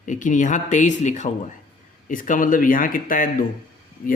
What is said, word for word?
लेकिन यहाँ तेईस लिखा हुआ है, इसका मतलब यहाँ कितना है दो।